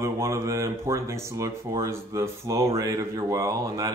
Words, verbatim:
One of the important things to look for is the flow rate of your well, and that